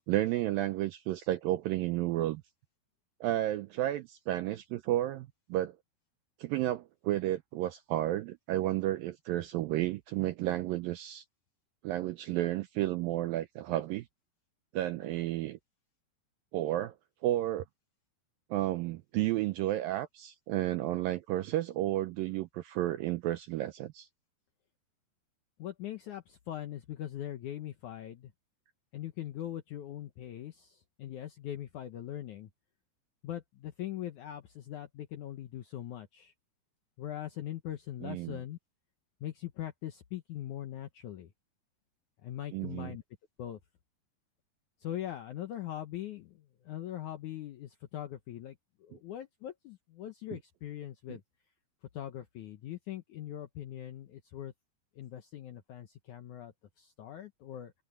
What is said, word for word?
Learning a language feels like opening a new world. I've tried Spanish before, but keeping up with it was hard. I wonder if there's a way to make languages language learn feel more like a hobby than a or or um do you enjoy apps and online courses or do you prefer in-person lessons? What makes apps fun is because they're gamified and you can go at your own pace and yes, gamify the learning. But the thing with apps is that they can only do so much. Whereas an in person Mm, lesson makes you practice speaking more naturally. I might combine mhm. a bit of both. So yeah, another hobby, another hobby is photography. Like, what what's what's your experience with photography? Do you think, in your opinion, it's worth investing in a fancy camera at the start, or